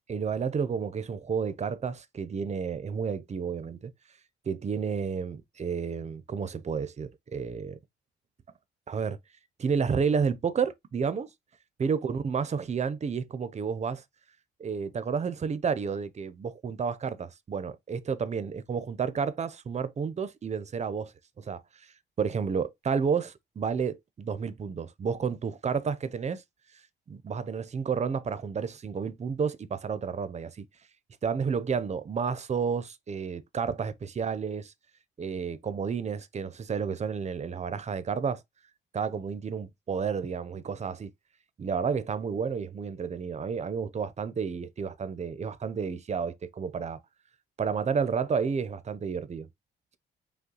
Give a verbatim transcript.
El Balatro como que es un juego de cartas que tiene, es muy adictivo obviamente, que tiene, eh, ¿cómo se puede decir? Eh, a ver, tiene las reglas del póker, digamos, pero con un mazo gigante y es como que vos vas, eh, ¿te acordás del solitario, de que vos juntabas cartas? Bueno, esto también es como juntar cartas, sumar puntos y vencer a bosses. O sea, por ejemplo, tal boss vale dos mil puntos. Vos con tus cartas que tenés vas a tener cinco rondas para juntar esos cinco mil puntos y pasar a otra ronda y así. Y se te van desbloqueando mazos, eh, cartas especiales, eh, comodines, que no sé si sabes lo que son en, el- en las barajas de cartas. Cada comodín tiene un poder, digamos, y cosas así. Y la verdad que está muy bueno y es muy entretenido. A mí, a mí me gustó bastante y estoy bastante, es bastante viciado, ¿viste? Es como para, para matar al rato ahí es bastante divertido.